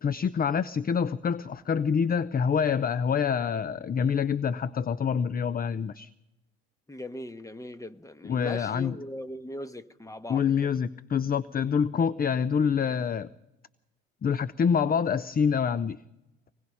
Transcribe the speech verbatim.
اتمشيت مع نفسي كده وفكرت في افكار جديده كهوايه بقى، هوايه جميله جدا حتى تعتبر من الرياضه يعني المشي. جميل جميل جدا المشي وعند و- والميوزك مع بعض كده. والميوزك بالظبط، دول كو يعني دول دول حاجتين مع بعض اساسيين قوي عندي.